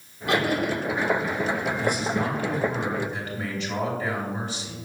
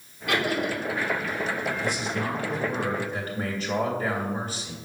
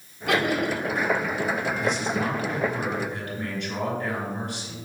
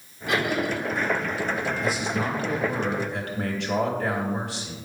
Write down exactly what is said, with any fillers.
This is not the word that may draw down mercy.